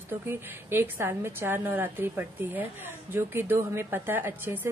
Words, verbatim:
दोस्तों की एक साल में चार नवरात्रि पड़ती है, जो कि दो हमें पता है अच्छे से।